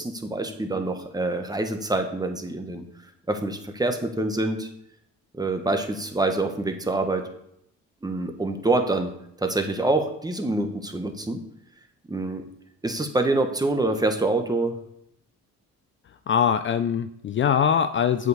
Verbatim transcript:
sind zum Beispiel dann noch, äh, Reisezeiten, wenn Sie in den öffentlichen Verkehrsmitteln sind, äh, beispielsweise auf dem Weg zur Arbeit, hm, um dort dann tatsächlich auch diese Minuten zu nutzen. Hm, ist das bei dir 'ne Option oder fährst du Auto? Ah, ähm, ja, also